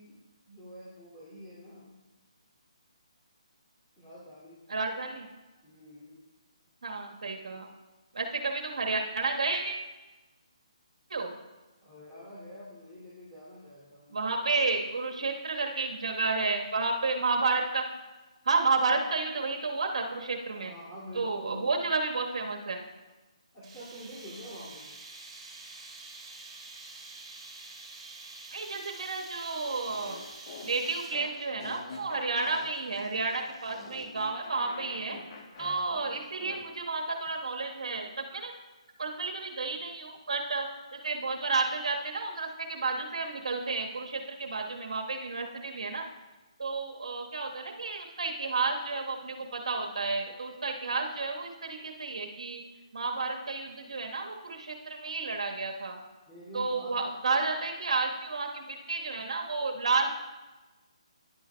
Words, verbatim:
जो है वो वही है ना, राजधानी। राजधानी। हम्म। हाँ सही कहा। वैसे कभी तुम हरियाणा गए हो? हरियाणा गया तो नहीं, लेकिन जाना चाहता हूँ। वहां पे कुरुक्षेत्र करके एक जगह है, वहां पे महाभारत का, हाँ महाभारत का युद्ध वही तो हुआ था कुरुक्षेत्र में। हाँ हाँ तो वो जगह भी बहुत फेमस है। अच्छा तुम गई हो क्या वहाँ पे? नहीं, जैसे मेरा जो नेटिव प्लेस जो है ना वो हरियाणा में ही है, हरियाणा के पास में एक गांव है, वहां पे ही है। तो इसीलिए मुझे वहां का थोड़ा नॉलेज है। तब मैंने पर्सनली कभी गई नहीं हूँ, बट जैसे बहुत बार आते जाते ना उस रास्ते के बाजू से हम निकलते हैं, कुरुक्षेत्र के बाजू में वहां पे एक यूनिवर्सिटी भी है ना। तो अ, क्या होता है ना कि उसका इतिहास जो है वो अपने को पता होता है। तो उसका इतिहास जो है वो इस तरीके से ही है कि महाभारत का युद्ध जो है ना वो कुरुक्षेत्र में ही लड़ा गया था। मेरी तो बात। वहाँ- कहा जाता है कि आज भी वहाँ की मिट्टी जो है ना वो लाल